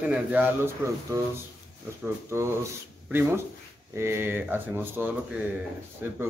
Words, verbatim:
Tener ya los productos, los productos primos, eh, hacemos todo lo que es el producto.